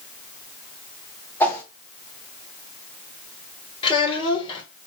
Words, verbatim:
Mommy.